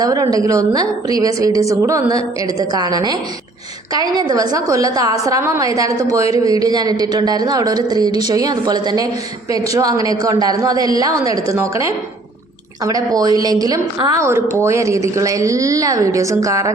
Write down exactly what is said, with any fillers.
അവരുണ്ടെങ്കിൽ ഒന്ന് പ്രീവിയസ് വീഡിയോസും കൂടെ ഒന്ന് എടുത്ത് കാണണേ. കഴിഞ്ഞ ദിവസം കൊല്ലത്ത് ആശ്രാമ മൈതാനത്ത് പോയൊരു വീഡിയോ ഞാൻ ഇട്ടിട്ടുണ്ടായിരുന്നു. അവിടെ ഒരു ത്രീ ഡി ഷോയും അതുപോലെ തന്നെ പെറ്റ് ഷോ അങ്ങനെയൊക്കെ ഉണ്ടായിരുന്നു. അതെല്ലാം ഒന്ന് എടുത്ത് നോക്കണേ. അവിടെ പോയില്ലെങ്കിലും ആ ഒരു പോയ രീതിക്കുള്ള എല്ലാ വീഡിയോസും കറക്റ്റ്